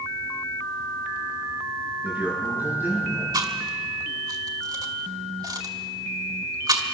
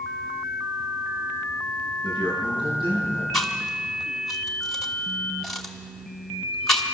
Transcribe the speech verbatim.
If your uncle didn't know.